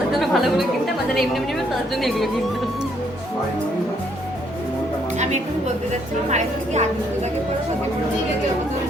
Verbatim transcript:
জন্য ভালোগুলো কিনতাম, আর যারা এমনি এমনি তাদের জন্য এগুলো কিনতাম। আমি এখন বলতে যাচ্ছিলাম আরেকটু কি আগে পড়াশোনা